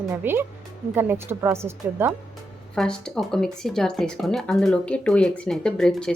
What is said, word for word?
చిన్నవి. ఇంకా next process చూద్దాం. ఫస్ట్ ఒక మిక్సీ జార్ తీసుకొని అందులోకి టూ ఎగ్స్ని అయితే బ్రేక్ చేసి